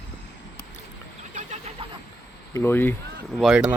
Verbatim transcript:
ਲੋ ਜੀ ਵਾਈਡ